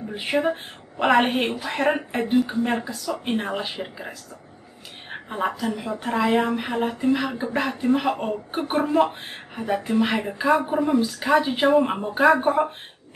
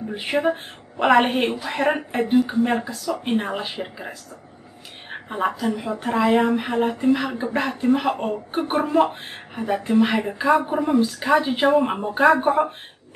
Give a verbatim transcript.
bulshada walaalahay ugu xiran adduunka meel kasto inaan la share gareysto alaabtan wuxuu tarayaa maxaa la timaha gabdhaha timaha oo ka gurmo hada timahayga ka gurmo miskaaji jawam ama ka gaco